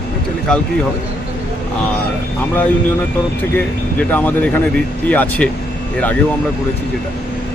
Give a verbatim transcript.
Actually কালকেই হবে। আর আমরা ইউনিয়নের তরফ থেকে যেটা আমাদের এখানে রীতি আছে, এর আগেও আমরা করেছি, যেটা